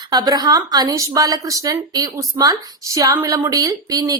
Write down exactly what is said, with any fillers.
Abraham, Aneesh Balakrishnan, T Usman, Shyam ഇളമുടിയിൽ, P